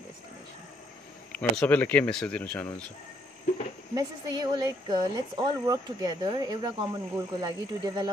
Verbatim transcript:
Destination. सबैलाई के message दिन चाहनुहुन्छ? मेसेज त यही हो, like let's Al work together एउटा कमन गोलको लागि टु डेभलप